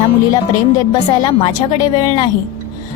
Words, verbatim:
या मुलीला प्रेम देत बसायला माझ्याकडे वेळ नाही.